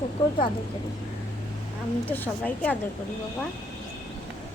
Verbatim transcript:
তোকেও তো আদর করি, আমি তো সবাইকে আদর করি বাবা।